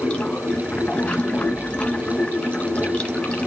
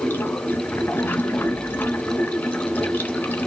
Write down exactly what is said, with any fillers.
(no speech)